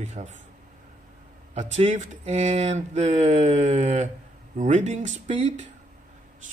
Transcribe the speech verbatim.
we have achieved, and the reading speed